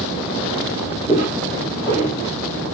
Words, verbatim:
(no speech)